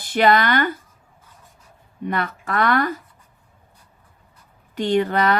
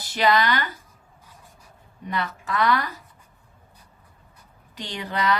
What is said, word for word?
siya nakatira